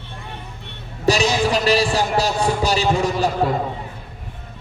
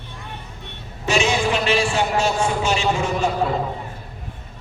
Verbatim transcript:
बरीच मंडळी सांगतात सुपारी फोडून लागतो.